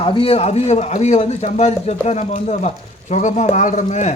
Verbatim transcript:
அவிய அவிய அவிய வந்து சம்பாதிச்சதான் நம்ம வந்து சுகமாக வாழ்கிறோமே.